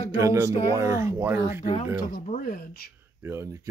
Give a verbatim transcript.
and then the wire wires go down to the bridge. Yeah, and you